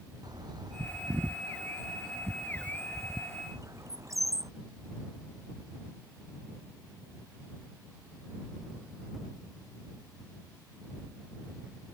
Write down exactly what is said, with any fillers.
(no speech)